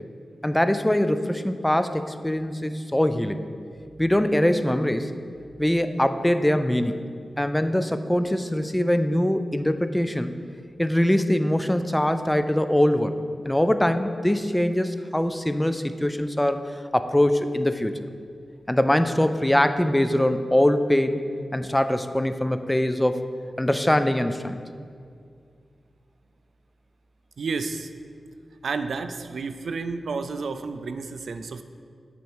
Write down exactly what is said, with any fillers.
And that is why refreshing past experience is so healing. We don't erase memories, we update their meaning. And when the subconscious receive a new interpretation, it releases the emotional charge tied to the old one. And over time, this changes how similar situations are approached in the future. And the mind stops reacting based on old pain and start responding from a place of understanding and strength. Yes, and that reframing process often brings a sense of